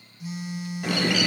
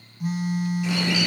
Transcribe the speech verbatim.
(no speech)